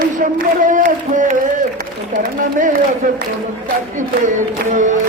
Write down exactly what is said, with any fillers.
शंभर करना में अब तुम